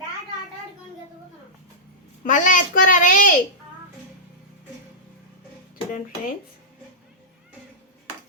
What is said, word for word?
మళ్ళా ఎత్తుకోరా రే. చూడండి ఫ్రెండ్స్,